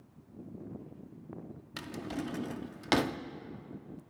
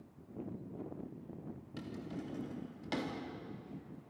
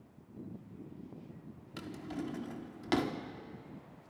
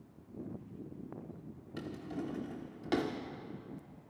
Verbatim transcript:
(no speech)